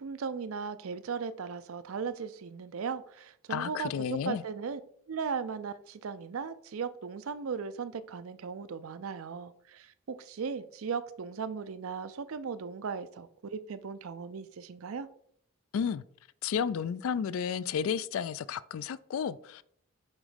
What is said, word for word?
품종이나 계절에 따라서 달라질 수 있는데요. 아, 정보가 부족할 그래. 때는 신뢰할 만한 시장이나 지역 농산물을 선택하는 경우도 많아요. 혹시 지역 농산물이나 소규모 농가에서 구입해 본 경험이 있으신가요? 음, 지역 농산물은 재래시장에서 가끔 샀고,